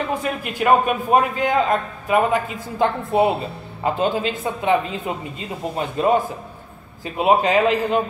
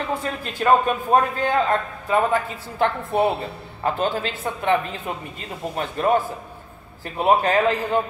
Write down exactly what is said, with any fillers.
aconselho aqui, tirar o câmbio fora e ver a, a trava daqui se não está com folga. A Toyota vende essa travinha sob medida, um pouco mais grossa. Você coloca ela e resolve